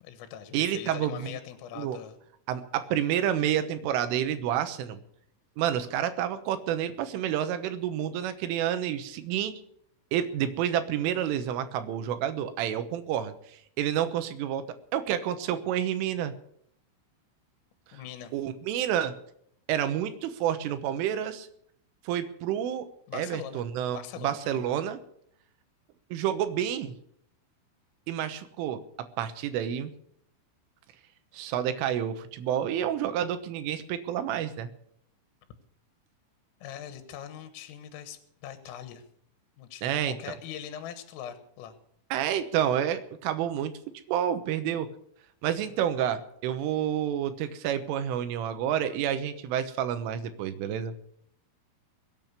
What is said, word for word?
Ele, verdade, ele tava uma meia temporada. A, a primeira meia temporada, ele do Arsenal, mano, os caras estavam cotando ele para ser melhor zagueiro do mundo naquele ano e seguinte, ele, depois da primeira lesão, acabou o jogador. Aí eu concordo. Ele não conseguiu voltar. É o que aconteceu com o Henry Mina. Mina. O Mina era muito forte no Palmeiras, foi pro Barcelona. Everton, não, Barcelona. Barcelona, jogou bem e machucou. A partir daí, só decaiu o futebol e é um jogador que ninguém especula mais, né? É, ele tá num time da, da Itália. Um time é, então. E ele não é titular lá. É, então, é, acabou muito o futebol, perdeu. Mas então, Gá, eu vou ter que sair para uma reunião agora e a gente vai se falando mais depois, beleza?